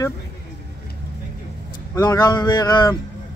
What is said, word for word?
En dan gaan we weer uh,